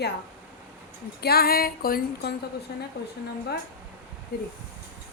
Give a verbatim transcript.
क्या क्या है? कौन कौन सा क्वेश्चन है? Question number three.